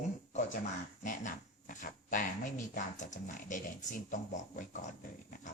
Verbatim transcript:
ก็จะมาแนะนำนะครับแต่ไม่มีการจัดจำหน่ายใดๆสิ้นต้องบอกไว้ก่อนเลยนะครับ